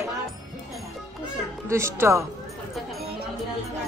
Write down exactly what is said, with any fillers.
दुष्ट